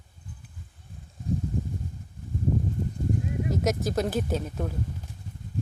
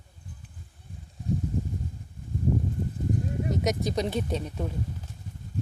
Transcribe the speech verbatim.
ही कच्ची पण घेते मी तोडून.